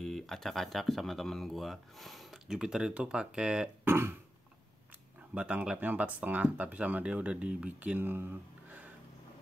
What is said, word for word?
acak-acak sama temen gua. Jupiter itu pakai batang klepnya empat setengah, tapi sama dia udah dibikin